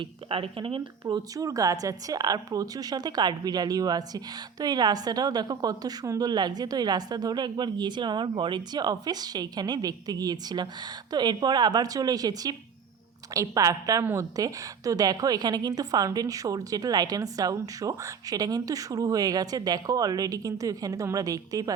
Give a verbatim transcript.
আর এখানে কিন্তু প্রচুর গাছ আছে আর প্রচুর সাথে কাঠবিড়ালিও আছে। তো এই রাস্তাটাও দেখো কত সুন্দর লাগছে। তো এই রাস্তা ধরে একবার গিয়েছিলাম আমার বরের যে অফিস সেইখানে দেখতে গিয়েছিলাম। তো এরপর আবার চলে এসেছি এই পার্কটার মধ্যে। তো দেখো এখানে কিন্তু ফাউন্টেন শো যেটা লাইট অ্যান্ড সাউন্ড শো সেটা কিন্তু শুরু হয়ে গেছে। দেখো অলরেডি কিন্তু এখানে তোমরা দেখতেই পাচ্ছ